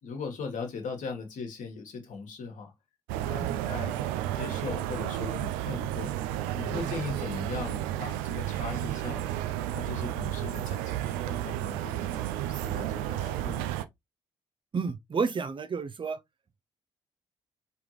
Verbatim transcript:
如果说了解到这样的界限，有些同事哈，不太接受或者说很困惑，你会建议怎么样把这个差异性和这些同事们讲清楚？嗯，我想呢，就是说